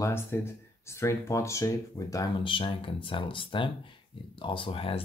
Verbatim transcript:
Blasted straight pot shape with diamond shank and saddle stem. It also has